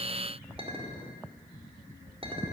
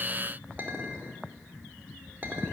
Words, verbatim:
(no speech)